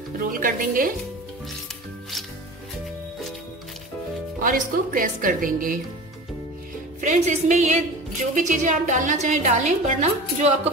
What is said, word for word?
Role कर देंगे और इसको प्रेस कर देंगे। फ्रेंड्स, इसमें ये जो भी चीजें आप डालना चाहें डालें, वरना जो आपको